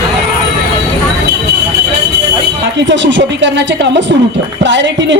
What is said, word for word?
बाकीचं सुशोभीकरणाचे कामं सुरू ठेव, प्रायोरिटीने